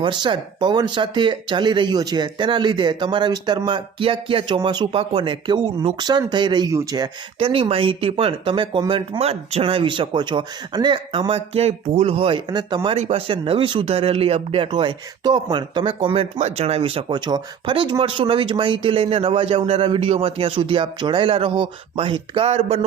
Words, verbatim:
વરસાદ પવન સાથે ચાલી રહ્યો છે તેના લીધે તમારા વિસ્તારમાં કયા કયા ચોમાસુ પાકોને કેવું નુકસાન થઈ રહ્યું છે તેની માહિતી પણ તમે કોમેન્ટમાં જણાવી શકો છો। અને આમાં ક્યાંય ભૂલ હોય અને તમારી પાસે નવી સુધારેલી અપડેટ હોય તો પણ તમે કોમેન્ટમાં જણાવી શકો છો। ફરી જ મળશું નવી જ માહિતી લઈને નવા જ આવનારા વિડીયોમાં। ત્યાં સુધી આપ જોડાયેલા રહો, માહિતગાર બનો।